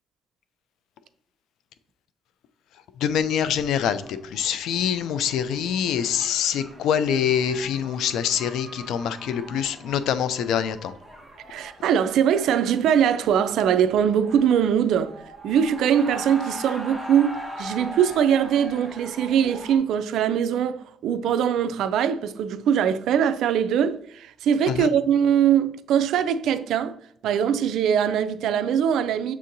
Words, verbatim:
De manière générale, t'es plus film ou série, et c'est quoi les films ou slash séries qui t'ont marqué le plus, notamment ces derniers temps? Alors, c'est vrai que c'est un petit peu aléatoire, ça va dépendre beaucoup de mon mood. Vu que je suis quand même une personne qui sort beaucoup, je vais plus regarder donc les séries et les films quand je suis à la maison ou pendant mon travail, parce que du coup, j'arrive quand même à faire les deux. C'est vrai que Mhm. hum, quand je suis avec quelqu'un, par exemple, si j'ai un invité à la maison, un ami